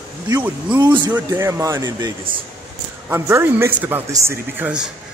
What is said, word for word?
You would lose your damn mind in Vegas. I'm very mixed about this city because